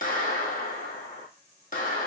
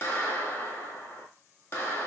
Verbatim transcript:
(no speech)